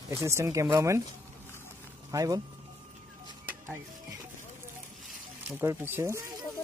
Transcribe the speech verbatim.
assistant cameraman हाय बोल हाय ऊपर पीछे